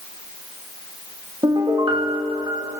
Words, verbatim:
(no speech)